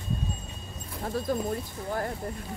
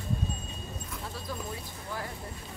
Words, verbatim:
나도 좀 머리 좋아야 돼.